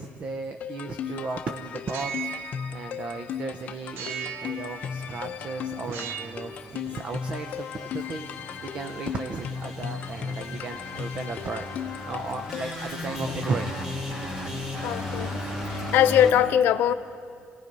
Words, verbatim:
they used to open the box, and uh, if there's any, any kind of scratches or any kind of things outside the, the thing, we can replace it at that time. Like we can return the product, uh, or like at the time of delivery. Okay. As you're talking about